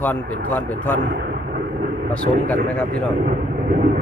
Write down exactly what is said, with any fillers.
ท่อนเป็นท่อนเป็นท่อนผสมกันนะครับพี่น้อง